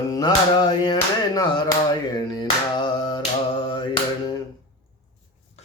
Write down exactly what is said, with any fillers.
Narayan Narayan Narayan.